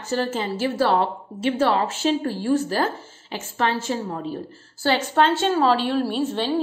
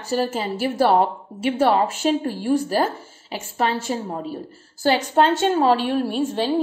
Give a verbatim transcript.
lecturer can give the op give the option to use the expansion module. So expansion module means when